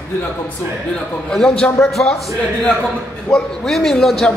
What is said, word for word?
Dinner come soon. Dinner come. Lunch and breakfast? Yeah, dinner come. What, what do you mean lunch and breakfast?